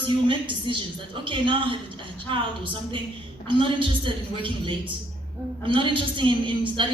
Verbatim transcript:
You make decisions that, okay, now I have a child or something, I'm not interested in working late. I'm not interested in, in studying.